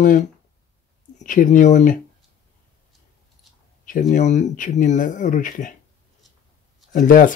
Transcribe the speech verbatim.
чернилами, чернил, чернильной ручкой для